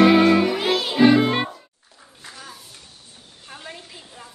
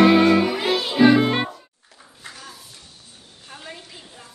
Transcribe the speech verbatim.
How many people are